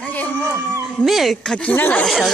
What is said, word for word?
目描きながらしゃべる。